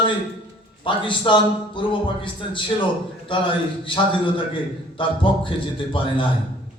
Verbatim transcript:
পাকিস্তান পূর্ব পাকিস্তান ছিল, তারা এই স্বাধীনতাকে তার পক্ষে যেতে পারে নাই।